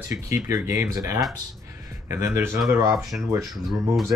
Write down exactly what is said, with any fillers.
to keep your games and apps. And then there's another option which removes